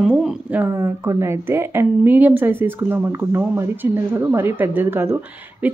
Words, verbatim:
కొన్ని అయితే and medium size తీసుకుందాం అనుకుంటున్నాము, మరి చిన్నది కాదు మరి పెద్దది కాదు.